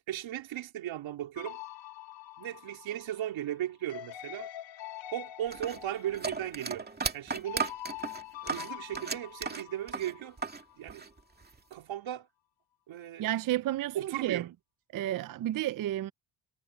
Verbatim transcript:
E şimdi Netflix'te bir yandan bakıyorum. Netflix yeni sezon geliyor. Bekliyorum mesela. Hop on tane bölüm birden geliyor. Yani şimdi bunu hızlı bir şekilde hepsini izlememiz gerekiyor. Yani kafamda e, yani şey yapamıyorsun oturmuyor ki. E, bir de e,